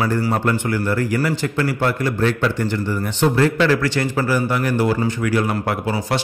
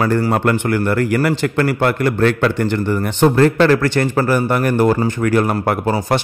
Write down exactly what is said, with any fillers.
மாப்பிளன்னு சொல்லியிருந்தாரு. என்னன்னு செக் பண்ணி பார்க்கல break bad தெரிஞ்சிருந்ததுங்க. So break bad எப்படி சேஞ்ச் பண்றது தாங்க இந்த ஒரு நிமிஷம் வீடியோவில் நம்ம பார்க்க போறோம். ஃபர்ஸ்ட்